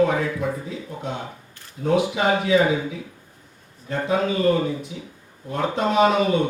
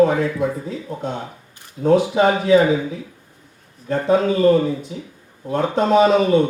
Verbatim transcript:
అనేటువంటిది ఒక నోస్టాల్జియా నుండి గతంలో నుంచి వర్తమానంలో